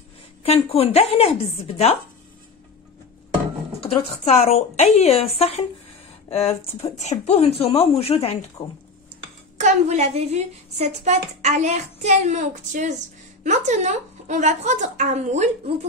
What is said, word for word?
كنكون دهناه بالزبده. تقدروا تختاروا اي صحن تحبوه نتوما وموجود عندكم. Comme vous l'avez vu, cette pâte a l'air tellement onctueuse. Maintenant, on va prendre un moule. Vous